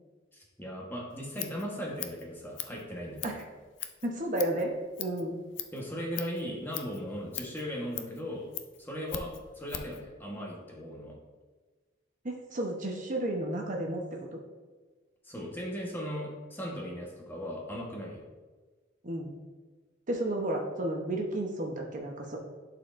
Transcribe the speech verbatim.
いや、まあ、実際騙されてるんだけどさ、入ってないんだよね。そうだよね。うん。でもそれぐらい何本も飲んだ、じゅっしゅるいぐらい飲んだけど、それは、それだけだね、甘いって思うのは。え、そのじゅっしゅるいの中でもってこと？そう、全然その、サントリーのやつとかは甘くないよ。うん。で、そのほら、そのミルキンソンだっけなんかさ、